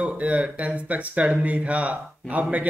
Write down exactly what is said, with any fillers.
tenth तक stud नहीं था, अब मैं